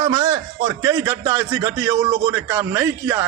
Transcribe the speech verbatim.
है और कई घटना ऐसी घटी है उन लोगों ने काम नहीं किया है।